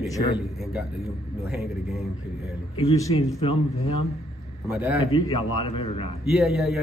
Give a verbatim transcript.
pretty early and got the you know, hang of the game pretty early. Have you seen film of him? My dad? Have you, yeah, a lot of it or not? Yeah, yeah, yeah.